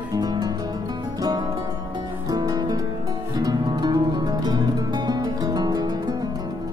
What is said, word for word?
(no speech)